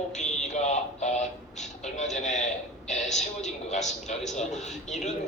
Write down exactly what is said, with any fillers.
비가 어, 얼마 전에 세워진 것 같습니다. 그래서 이런